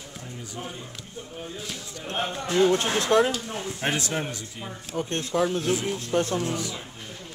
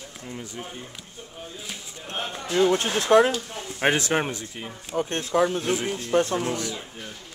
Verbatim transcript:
Mizuki. You, what you discarded? I discarded Mizuki. Okay, discard Mizuki. Mizuki. Special Mizuki. Yeah.